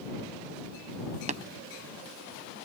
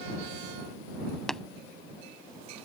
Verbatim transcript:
(no speech)